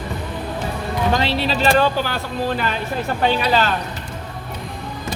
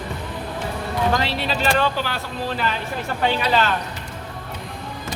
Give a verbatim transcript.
Ang mga hindi naglaro, pumasok muna. Isa-isang pahinga lang.